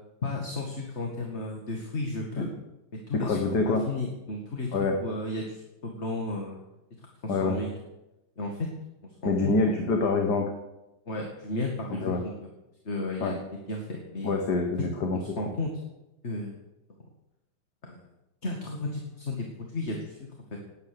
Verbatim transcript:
Pas sans sucre en termes de fruits, je peux, mais tous les Sucre sucres ajouté, quoi. raffinés, donc tous les trucs Ouais. où euh, il y a du sucre blanc, euh, des trucs Ouais, ouais. transformés et tout. Et en fait, on se rend Mais du compte miel, tu peux, par exemple. ouais, du miel, par Ok, exemple, ouais. on peut, parce que, heu, il Ouais. a des bienfaits. Ouais, Mais en c'est fait, c'est très on bon, se rend c'est compte que dans, heu, quatre-vingt-dix pour cent des produits, il y a du sucre, en fait.